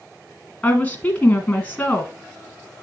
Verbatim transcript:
I was speaking of myself.